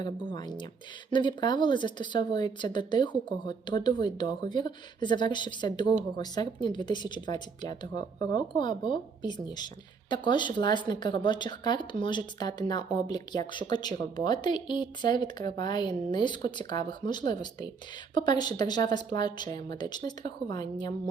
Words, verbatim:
перебування. Нові правила застосовуються до тих, у кого трудовий договір завершився другого серпня дві тисячі двадцять п'ятого року або пізніше. Також власники робочих карт можуть стати на облік як шукачі роботи, і це відкриває низку цікавих можливостей. По-перше, держава сплачує медичне страхування,